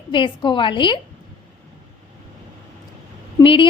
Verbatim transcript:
వేసుకోవాలి. మీడియం